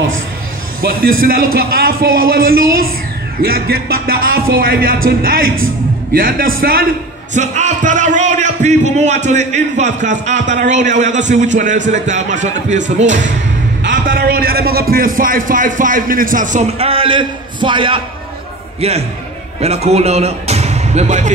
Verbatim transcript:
But this is a look at half hour when we lose. We are get back the half hour here tonight. You understand? So after the round here, people move on to the invert, because after the round here, we are going to see which one they'll select and match on the place the most. After the round here, they're going to play five, five, five minutes and some early fire. Yeah. Better cool down now. Remember